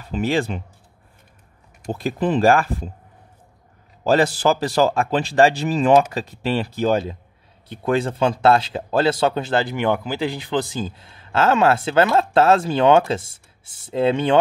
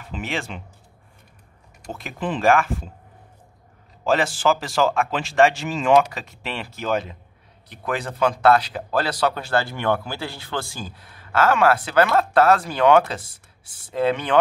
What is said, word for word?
mesmo, porque com um garfo, olha só, pessoal, a quantidade de minhoca que tem aqui, olha, que coisa fantástica, olha só a quantidade de minhoca. Muita gente falou assim, ah, mas você vai matar as minhocas, é, minhoca